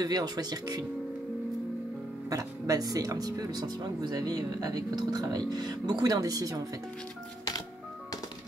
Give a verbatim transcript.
devez en choisir qu'une. Voilà, bah, c'est un petit peu le sentiment que vous avez avec votre travail. Beaucoup d'indécision en fait.